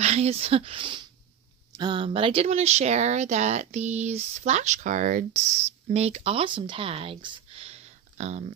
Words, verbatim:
guys. um, but I did want to share that these flashcards make awesome tags. Um,